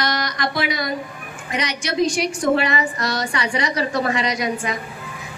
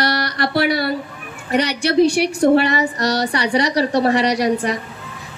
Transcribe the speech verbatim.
आपण राज्याभिषेक सोहळा साजरा करतो महाराजांचा।